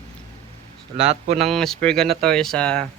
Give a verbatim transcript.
So, lahat po ng spare gun na to is uh,